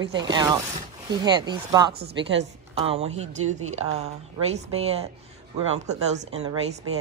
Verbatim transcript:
everything out. He had these boxes because uh, when he do the uh, raised bed, we're gonna put those in the raised bed.